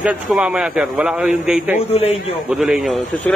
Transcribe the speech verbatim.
Guards ko mamaya, sir. Wala kayong data. Budulay nyo. Budulay nyo.